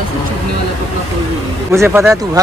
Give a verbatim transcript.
छुपने वाला तो अपना कोई नहीं। मुझे पता है तू